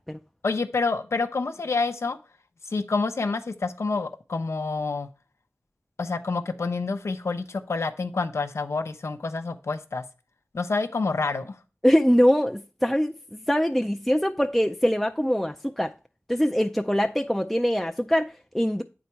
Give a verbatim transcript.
Pero Oye, pero pero, ¿cómo sería eso? Si, ¿cómo se llama? Si estás como como, o sea, como que poniendo frijol y chocolate en cuanto al sabor y son cosas opuestas, ¿no sabe como raro? No, sabe sabe delicioso porque se le va como azúcar. Entonces, el chocolate, como tiene azúcar, indu